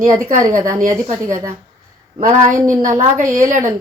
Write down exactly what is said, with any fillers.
నీ అధికారి కదా, నీ అధిపతి కదా, మరి ఆయన నిన్నలాగా ఏలాడను